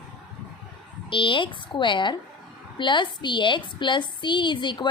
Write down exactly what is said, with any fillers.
A x square plus B x plus C is equal